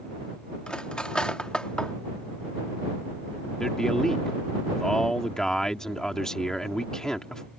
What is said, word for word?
There'd be a leak with all the guides and others here, and we can't afford